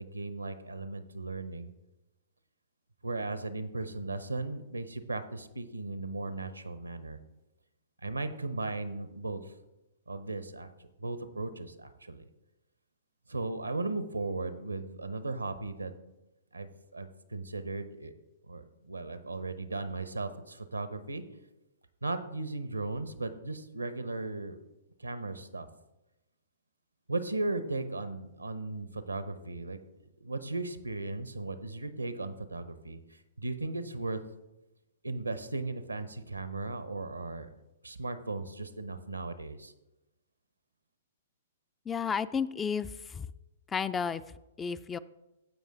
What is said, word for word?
a game-like element to learning, whereas an in-person lesson makes you practice speaking in a more natural manner. I might combine both of this act- both approaches actually. So I want to move forward with another hobby that I've I've considered it, or well, I've already done myself. It's photography, not using drones, but just regular camera stuff. What's your take on on photography? Like, what's your experience and what is your take on photography? Do you think it's worth investing in a fancy camera, or are smartphones just enough nowadays? Yeah, I think if kind of if if you